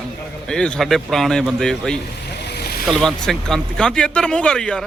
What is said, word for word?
ਇਹ ਸਾਡੇ ਪੁਰਾਣੇ ਬੰਦੇ ਬਈ ਕੁਲਵੰਤ ਸਿੰਘ ਕਾਂਤੀ ਕਾਂਤੀ ਇੱਧਰ ਮੂੰਹ ਕਰ ਯਾਰ।